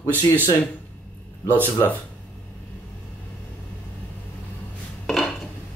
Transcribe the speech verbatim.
We'll see you soon. Lots of love.